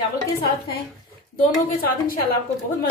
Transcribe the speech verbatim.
चावल के साथ खाएं, दोनों के साथ इंशाल्लाह आपको बहुत